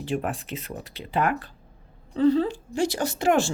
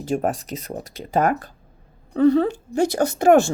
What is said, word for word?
Dziobaski słodkie, tak? Mhm. Być ostrożny.